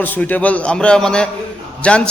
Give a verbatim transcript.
suitable আমরা মানে জানছি